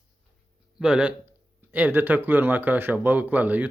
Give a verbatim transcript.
Böyle evde takılıyorum arkadaşlar balıklarla.